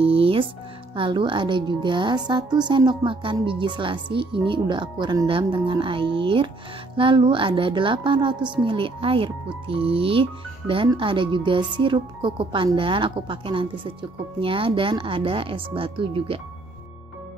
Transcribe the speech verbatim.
manis. Lalu ada juga satu sendok makan biji selasi, ini udah aku rendam dengan air. Lalu ada delapan ratus mililiter air putih, dan ada juga sirup koko pandan, aku pakai nanti secukupnya, dan ada es batu juga.